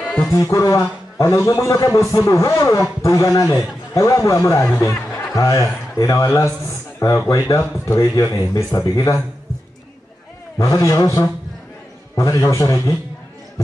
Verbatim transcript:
tutikurwa ona nyumuinoke musimu horo tuiganane ewa mwa muragide. Haya, in our last uh, wind up to radio ni Mister Bigila. Mwadhani ya uso, mwadhani ya uso regi.